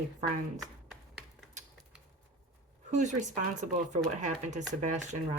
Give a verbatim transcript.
a friend. Who's responsible for what happened to Sebastian